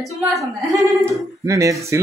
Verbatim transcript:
சும்மா சொன்னேன்.